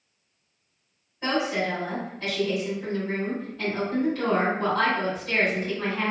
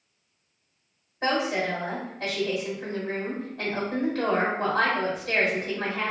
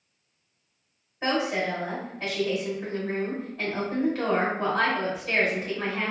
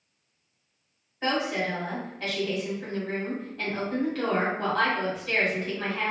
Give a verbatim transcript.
Go, said Ella, as she hastened from the room, and opened the door while I go upstairs and take my hat.